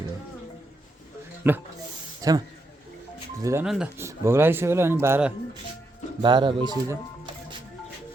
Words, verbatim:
ल छ्यामा जानु नि त भोक लागिसक्यो होला अनि बाह्र बाह्र भइसक्यो